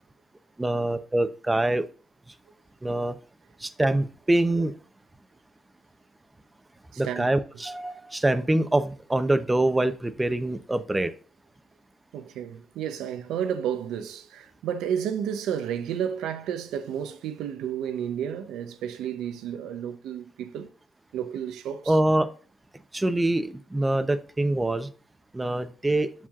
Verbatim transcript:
uh, the guy uh, stamping the guy Stamp. was stamping of on the door while preparing a bread. Okay. Yes, I heard about this. But isn't this a regular practice that most people do in India, especially these lo- local people, local shops? Uh, Actually, uh, the thing was, uh, they